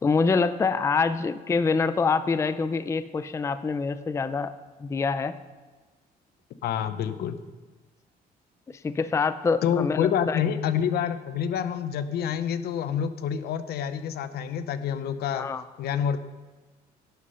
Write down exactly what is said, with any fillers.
तो मुझे लगता है आज के विनर तो आप ही रहे, क्योंकि एक क्वेश्चन आपने मेरे से ज्यादा दिया है। हाँ बिल्कुल। इसी के साथ तो हमें कोई बात नहीं, अगली बार अगली बार हम जब भी आएंगे तो हम लोग थोड़ी और तैयारी के साथ आएंगे, ताकि हम लोग का हाँ। ज्ञान और